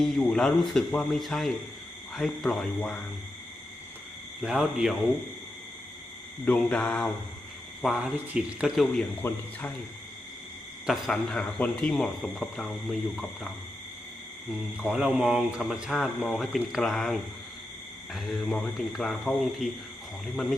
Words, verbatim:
อยู่แล้วรู้สึกว่าไม่ใช่ให้ปล่อยวางแล้วเดี๋ยวดวงดาวฟ้าลิขิตก็จะเหวี่ยงคนที่ใช่ตัดสรรหาคนที่เหมาะสมกับเรามาอยู่กับเราขอเรามองธรรมชาติมองให้เป็นกลางเออมองให้เป็นกลางเพราะบางทีของที่มันไม่